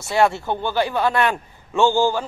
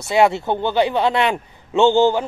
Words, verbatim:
Xe thì không có gãy vỡ nan, logo vẫn